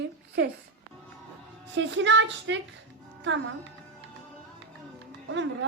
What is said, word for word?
Ses. Sesini açtık. Tamam. Oğlum